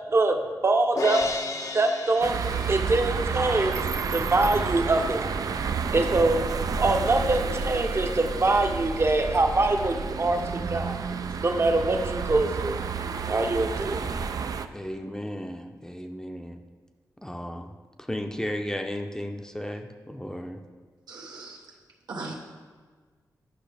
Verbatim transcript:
Look, balled up, stepped on, it didn't change the value of it. And so, oh, nothing changes the value that how valuable you are to God, no matter what you go through. How you do it. Amen. Amen. Um, Queen Carrie, got anything to say? Or